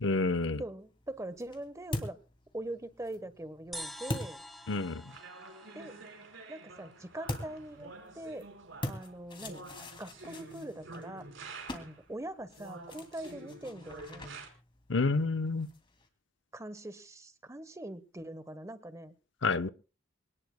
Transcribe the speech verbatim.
うん。そう。だから自分でほら、泳ぎたいだけ泳いで、うん。で、なんかさ、時間帯によって、あの、何学校のプールだから、あの、親がさ、交代で見てんだよね。うーん。監視し、監視員っていうのかななんかね、はい。